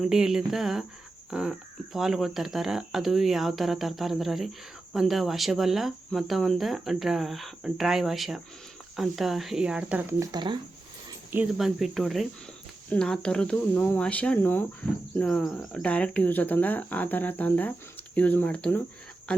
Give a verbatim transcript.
ಅಂಗಡಿಯಲ್ಲಿಂದ ಪಾಲ್ಗಳು ತರ್ತಾರೆ. ಅದು ಯಾವ ಥರ ತರ್ತಾರೆ ಅಂದ್ರೆ ರೀ, ಒಂದು ವಾಷಬಲ್ಲ ಮತ್ತು ಒಂದು ಡ್ರಾ ಡ್ರೈ ವಾಶ ಅಂತ ಎರಡು ಥರ ತಂದಿರ್ತಾರೆ. ಇದು ಬಂದುಬಿಟ್ಟು ನೋಡ್ರಿ, ನಾ ತರೋದು ನೋ ವಾಶ ನೋ ಡೈರೆಕ್ಟ್ ಯೂಸ್ ಅಂತಂದ ಆ ಥರ ತಂದ ಯೂಸ್ ಮಾಡ್ತೀನಿ.